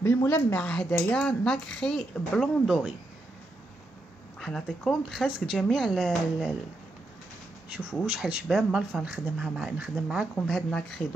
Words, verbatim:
بالملمع هدايا ناكخي بلون دوري. حنعطيكم خاصك جميع ال ال شوفوا شحال شباب مالفا نخدمها مع نخدم معاكم بهاد ناكخي